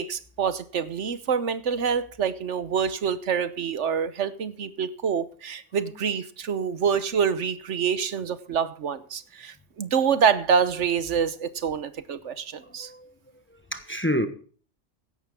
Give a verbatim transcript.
positively for mental health, like, you know, virtual therapy or helping people cope with grief through virtual recreations of loved ones. Though that does raises its own ethical questions. True.